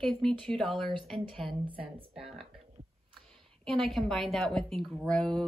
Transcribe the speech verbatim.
gave me two dollars and ten cents back. And I combined that with the gross